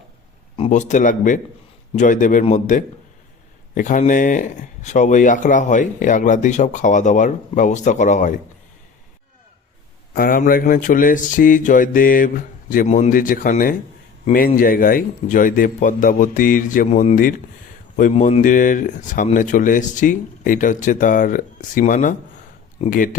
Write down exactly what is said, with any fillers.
বসতে লাগবে জয়দেবের মধ্যে। এখানে সব এই আকড়া হয়, এই আকড়াতেই সব খাওয়া দাওয়ার ব্যবস্থা করা হয়। আর আমরা এখানে চলে এসেছি জয়দেব যে মন্দির, যেখানে মেন জায়গায় জয়দেব পদ্মাবতীর যে মন্দির, ওই মন্দিরের সামনে চলে এসেছি। এইটা হচ্ছে তার সীমানা গেটে।